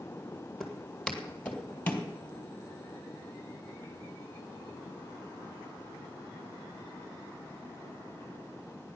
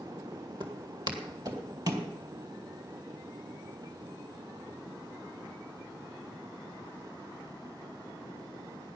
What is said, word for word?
(no speech)